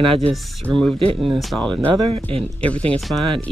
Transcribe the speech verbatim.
And I just removed it and installed another, and everything is fine.